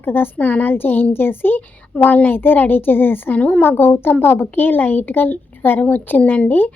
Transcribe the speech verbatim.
చక్కగా స్నానాలు చేయించేసి వాళ్ళని అయితే రెడీ చేసేసాను. మా గౌతమ్ బాబుకి లైట్గా జ్వరం వచ్చిందండి.